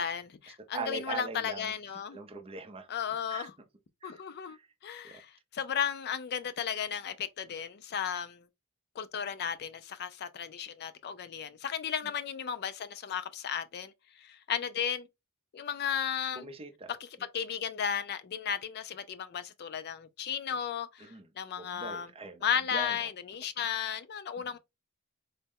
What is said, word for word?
Sa Ang gawin mo lang alay-alay talaga lang, 'no? walang problema. Oo. Yeah. Sobrang ang ganda talaga ng epekto din sa kultura natin at saka sa tradisyon natin, kaugalian. Saka hindi lang Hmm. naman 'yun yung mga bansa na sumakop sa atin, ano din, yung mga Bumisita. pakikipagkaibigan da na din natin 'no, sa iba't ibang bansa tulad ng Tsino, Mm, ng mga Bombay, ay Malay, Indiano. Indonesian, yung mga naunang